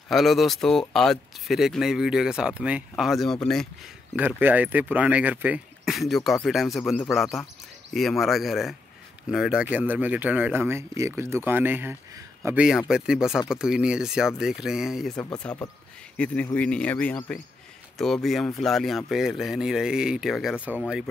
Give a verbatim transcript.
Hello दोस्तों, आज फिर एक नई वीडियो के साथ में आज हम अपने घर पे आए थे, पुराने घर पे जो काफ़ी टाइम से बंद पड़ा था। ये हमारा घर है नोएडा के अंदर में, ग्रेटर नोएडा में। ये कुछ दुकानें हैं। अभी यहाँ पर इतनी बसापत हुई नहीं है, जैसे आप देख रहे हैं। ये सब बसापत इतनी हुई नहीं है अभी यहाँ पे। तो अभी हम फ़िलहाल यहाँ पे रह नहीं रहे। ईंटें वगैरह सब हमारी